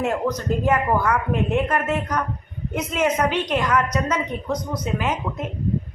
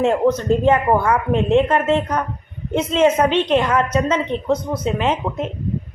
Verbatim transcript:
ने उस डिबिया को हाथ में लेकर देखा, इसलिए सभी के हाथ चंदन की खुशबू से महक उठे।